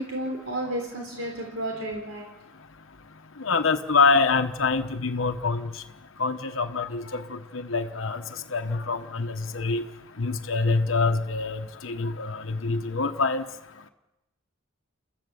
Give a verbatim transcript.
don't always consider the broader impact. Uh, that's why I'm trying to be more con- conscious of my digital footprint, like uh, unsubscribing from unnecessary news letters, uh, detailing, uh, like deleting old files.